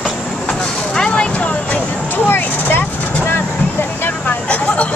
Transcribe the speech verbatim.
I like going like the tourists. That's not. That, never mind.